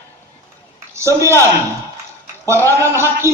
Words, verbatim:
Sembilan, peranan hakim